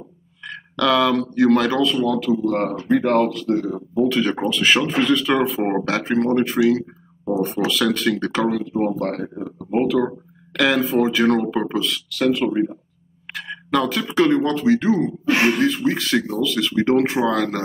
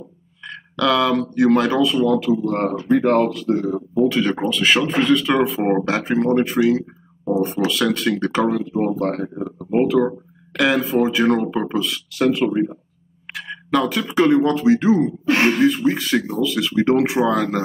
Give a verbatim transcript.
Um, you might also want to uh, read out the voltage across a shunt resistor for battery monitoring or for sensing the current drawn by a motor, and for general purpose sensor readout. Now, typically what we do with these weak signals is we don't try and uh,